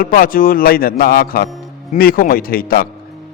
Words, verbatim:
pa chu laina na a khat mi khongai thei tak